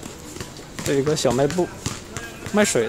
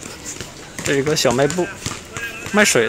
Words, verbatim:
这有一个小卖部，卖水